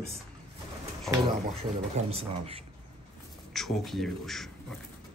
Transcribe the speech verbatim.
Şöyle abi bak şöyle bakar mısın abi? Çok iyi bir kuş. Bak.